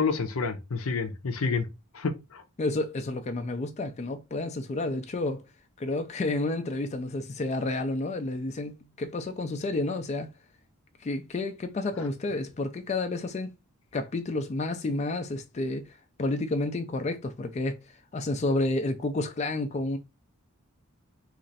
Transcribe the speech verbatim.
lo censuran, y siguen, y siguen. Eso, eso es lo que más me gusta, que no puedan censurar. De hecho, creo que en una entrevista, no sé si sea real o no, le dicen, ¿qué pasó con su serie, no? O sea, ¿qué, qué, qué pasa con ustedes? ¿Por qué cada vez hacen capítulos más y más, este, políticamente incorrectos? ¿Por qué hacen sobre el Ku Klux Klan con